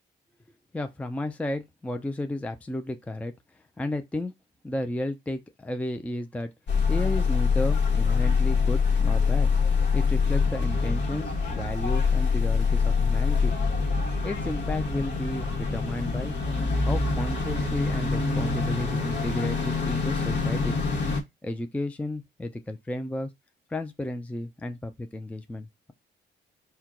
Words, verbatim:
Yeah, from my side, what you said is absolutely correct, and I think the real takeaway is that A I is neither inherently good nor bad. It reflects the intentions, values, and priorities of humanity. Its impact will be determined by how consciously and responsibly we integrate it into society, education, ethical frameworks, transparency, and public engagement.